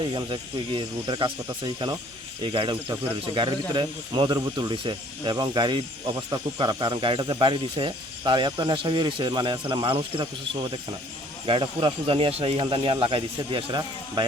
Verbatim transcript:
এখানে যে রুটের কাজ করতেছে এখানেও এই গাড়িটা উত্তাপ করে রয়েছে, গাড়ির ভিতরে মদের বোতল রয়েছে এবং গাড়ির অবস্থা খুব খারাপ, কারণ গাড়িটা যে বাড়ি দিছে তার এত নেশা হয়ে রয়েছে, মানে আসলে মানুষ কিনা কিছু দেখছে না, গাড়িটা পুরা সোজা নিয়ে আসে এইখানটা নিয়ে লাগাই দিচ্ছে দিয়ে আসরা।